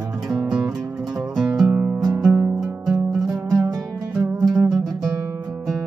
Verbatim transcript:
(no speech)